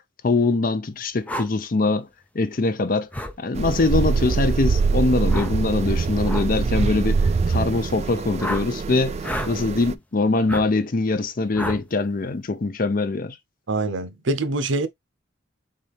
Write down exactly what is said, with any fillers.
Tavuğundan tut işte kuzusuna, etine kadar. Yani masayı donatıyoruz. Herkes ondan alıyor, bundan alıyor, şundan alıyor derken böyle bir karma sofra kurduruyoruz ve nasıl diyeyim normal maliyetinin yarısına bile denk gelmiyor yani. Çok mükemmel bir yer. Aynen. Peki bu şey